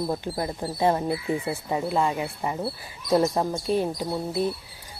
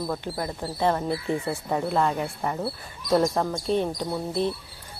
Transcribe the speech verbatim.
బొట్లు పెడుతుంటే అవన్నీ తీసేస్తాడు, లాగేస్తాడు. తులసమ్మకి ఇంటి ముందు